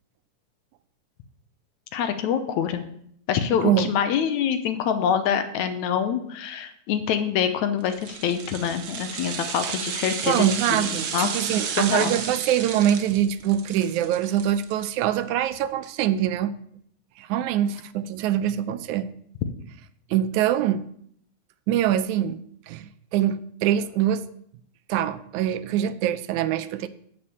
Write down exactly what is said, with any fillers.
Cara, que loucura. Acho que o o que Pô, mais incomoda é não entender quando vai ser feito, né? Assim, essa falta de certeza não, de que, exato. Nossa, assim, agora eu já surreal. passei do momento de, tipo, crise. Agora eu só tô, tipo, ansiosa pra isso acontecer, entendeu? Realmente, tipo, eu tô ansiosa pra isso acontecer. Então, meu, assim, tem três, duas, tal. Hoje hoje é terça, né? Mas, tipo, tem